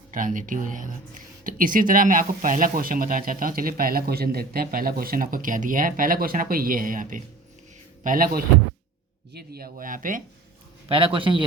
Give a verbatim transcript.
Transitive हो जाएगा। तो इसी तरह मैं आपको पहला क्वेश्चन बताना चाहता हूँ। चलिए पहला क्वेश्चन देखते हैं। पहला क्वेश्चन आपको क्या दिया है। पहला क्वेश्चन आपको ये है, यहाँ पे पहला क्वेश्चन ये दिया हुआ है। यहाँ पे पहला क्वेश्चन ये